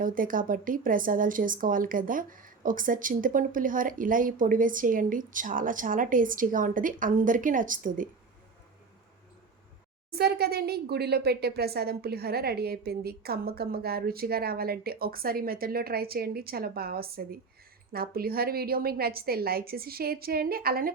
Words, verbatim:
అవుతాయి కాబట్టి ప్రసాదాలు చేసుకోవాలి కదా. ఒకసారి చింతపండు పులిహోర ఇలా ఈ పొడి వేసి చేయండి, చాలా చాలా టేస్టీగా ఉంటుంది, అందరికీ నచ్చుతుంది. చూసారు కదండి, గుడిలో పెట్టే ప్రసాదం పులిహోర రెడీ అయిపోయింది. కమ్మ కమ్మగా రుచిగా రావాలంటే ఒకసారి మెథడ్లో ట్రై చేయండి, చాలా బాగా వస్తుంది. నా పులిహోర వీడియో మీకు నచ్చితే లైక్ చేసి షేర్ చేయండి. అలానే